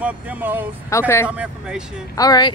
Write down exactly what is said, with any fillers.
Up demos. Okay. Some information. All right.